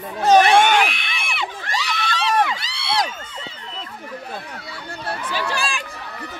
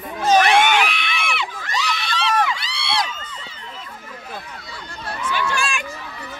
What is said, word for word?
Siedzieć!